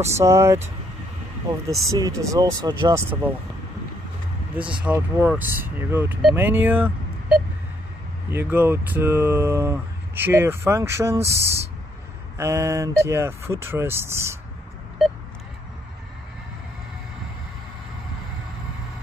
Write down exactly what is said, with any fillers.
The side of the seat is also adjustable. This is how it works. You go to menu, you go to chair functions, and yeah, footrests.